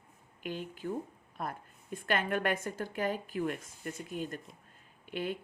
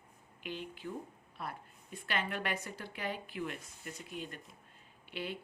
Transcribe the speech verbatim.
ए Q R. इसका angle bisector क्या है, क्यू एक्स। जैसे कि ये देखो ए